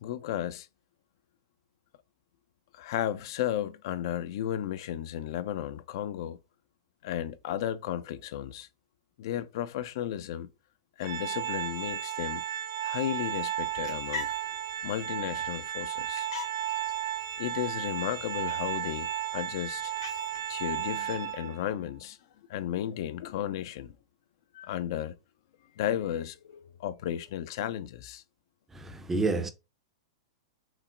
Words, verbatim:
Gurkhas have served under U N missions in Lebanon, Congo, and other conflict zones. Their professionalism and discipline makes them highly respected among multinational forces. It is remarkable how they adjust to different environments and maintain coordination under diverse operational challenges. Yes,